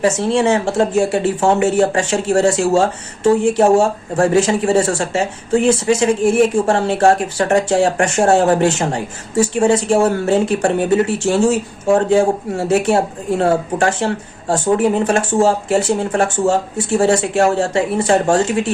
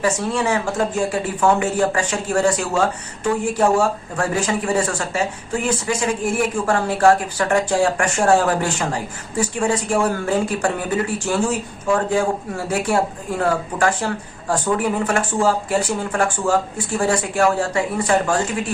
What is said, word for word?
कैसिनियन है, मतलब ये डिफॉर्म्ड एरिया प्रेशर की वजह से हुआ, तो ये क्या हुआ, वाइब्रेशन की वजह से हो सकता है। तो ये स्पेसिफिक एरिया के ऊपर हमने कहा कि स्ट्रेच आया, प्रेशर आया, वाइब्रेशन आई, तो इसकी वजह से क्या हुआ, मेम्ब्रेन की परमेबिलिटी चेंज हुई और जो है वो देखें अब इन पोटाशियम सोडियम इनफ्लक्स हुआ, कैल्शियम इनफ्लक्स हुआ, इसकी वजह से क्या हो जाता है, इनसाइड पॉजिटिविटी